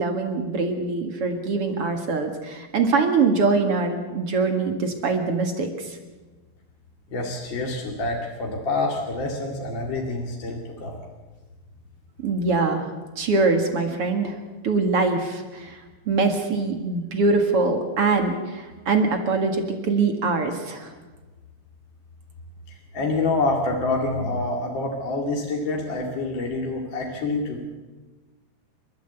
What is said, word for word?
loving bravely, forgiving ourselves, and finding joy in our journey despite the mistakes. Yes, cheers to that for the past, the lessons, and everything still to come. Yeah, cheers, my friend, to life. Messy, beautiful, and unapologetically ours. And you know, after talking uh, about all these regrets, I feel ready to actually to